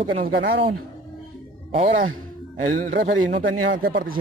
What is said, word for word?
que nos ganaron. Ahora el referee no tenía que participar.